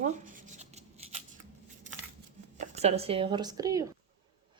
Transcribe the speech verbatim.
Так, зараз я його розкрию.